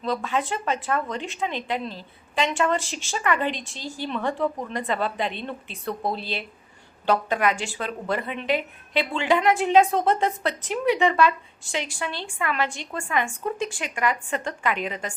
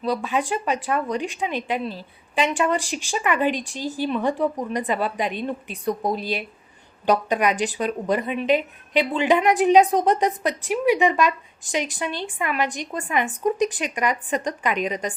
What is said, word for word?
व भाजपच्या वरिष्ठ नेत्यांनी त्यांच्यावर शिक्षक आघाडीची ही महत्त्वपूर्ण जबाबदारी नुकतीच सोपवली आहे. डॉक्टर राजेश्वर उबरहंडे हे बुलढाणा जिल्ह्यासोबतच पश्चिम विदर्भात शैक्षणिक, सामाजिक व सांस्कृतिक क्षेत्रात सतत कार्यरत असतात.